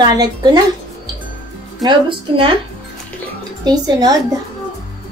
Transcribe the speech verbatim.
Salad ko na. Naubos ko na. Ito yung sunod.